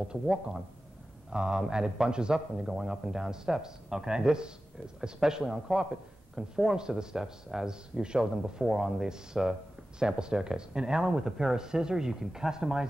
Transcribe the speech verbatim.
to walk on. Um, and it bunches up when you're going up and down steps. Okay. This, especially on carpet, conforms to the steps as you showed them before on this uh, sample staircase. And Alan, with a pair of scissors, you can customize